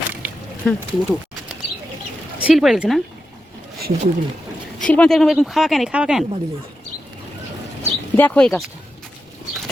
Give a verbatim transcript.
হ্যাঁ উঠো শিল পড়ে গেছে না শিল পড়ে শিল পড়ে এরকম খাওয়া কেন খাওয়া কেন দেখো এই গাছটা